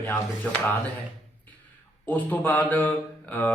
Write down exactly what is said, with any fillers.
ਪੰਜਾਬ ਵਿੱਚ ਅਪਰਾਧ ਹੈ। ਉਸ ਤੋਂ ਬਾਅਦ